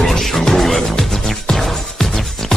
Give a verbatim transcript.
Russian roulette.